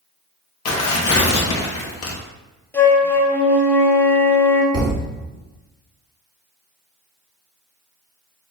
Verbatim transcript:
(no speech)